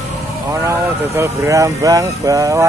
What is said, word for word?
Ono dodol brambang bawah